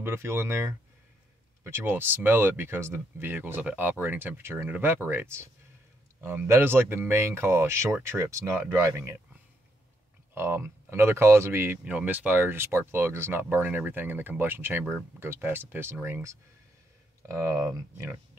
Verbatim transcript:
A bit of fuel in there, but you won't smell it because the vehicle's at operating temperature and it evaporates. Um, that is like the main cause, short trips, not driving it. Um, another cause would be, you know, misfires or spark plugs. It's not burning everything in the combustion chamber. It goes past the piston rings. Um, you know,